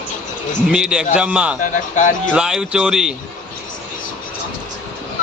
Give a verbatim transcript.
mid એક્ઝામમાં live ચોરી